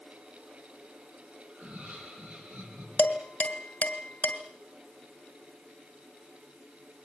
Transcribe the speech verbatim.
(no speech)